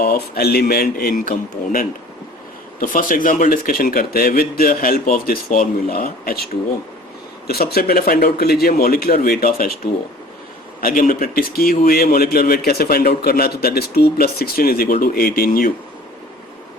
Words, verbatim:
of element in component. तो first example discussion करते हैं with the help of this formula H two O. तो सबसे पहले फाइंड आउट कर लीजिए molecular weight of H two O. आगे हमने प्रैक्टिस की हुई है मॉलिक्यूलर वेट कैसे फाइंड आउट करना है. तो that is two plus sixteen is equal to eighteen you.